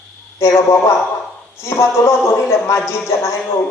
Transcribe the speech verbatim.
แต่เราบอกว่าซีฟาตุลลอฮ์ตัวนี้แหละมาจิดจะนะให้เรา